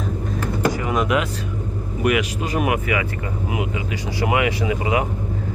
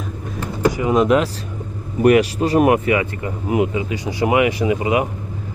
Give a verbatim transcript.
Що вона дасть? Бо я ж теж мав фіатіка, ну теоретично, що маю, ще не продав.